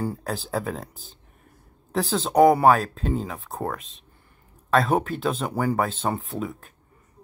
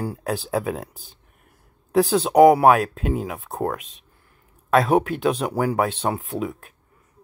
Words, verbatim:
as evidence. This is all my opinion, of course. I hope he doesn't win by some fluke.